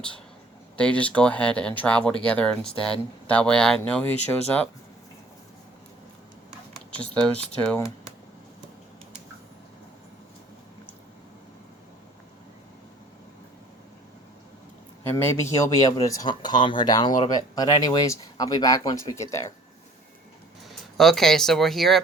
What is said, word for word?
they just go ahead and travel together instead. That way I know he shows up. Just those two. And maybe he'll be able to calm her down a little bit. But anyways, I'll be back once we get there. Okay, so we're here at